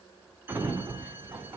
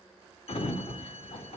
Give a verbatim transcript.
(no speech)